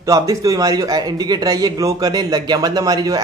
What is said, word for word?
तो आप देख सकते हो हमारी जो इंडिकेटर है ये ग्लो करने लग गया, मतलब हमारी जो